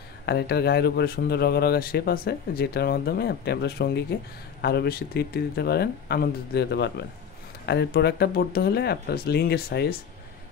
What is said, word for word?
আর এটার গায়ের উপরে সুন্দর রগা রগা শেপ আছে, যেটার মাধ্যমে আপনি আপনার সঙ্গীকে আরও বেশি তৃপ্তি দিতে পারেন, আনন্দ দিতে পারবেন। আর এই প্রোডাক্টটা পড়তে হলে আপনার লিঙ্গের সাইজ